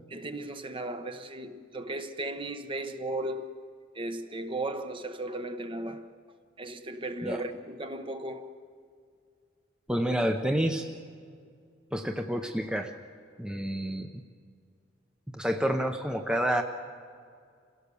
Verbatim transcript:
De tenis no sé nada, eso sí, lo que es tenis, béisbol, este, golf, no sé absolutamente nada. Ahí sí estoy perdido. A Ya. ver, explícame un poco. Pues mira, de tenis, pues ¿qué te puedo explicar? Mm, pues hay torneos como cada